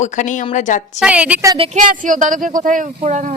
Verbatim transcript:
ওখানেই আমরা যাচ্ছি। এদিকটা দেখে আসি ও দাদুকে কোথায় পড়ানো